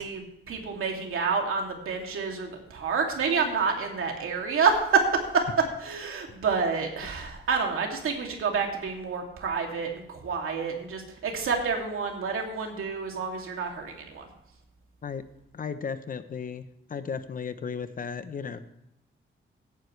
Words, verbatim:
see people making out on the benches or the parks. Maybe I'm not in that area, but I don't know. I just think we should go back to being more private and quiet and just accept everyone, let everyone do as long as you're not hurting anyone. I I definitely I definitely agree with that, you know.